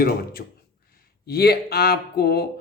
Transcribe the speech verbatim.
వచ్చు। ये आपको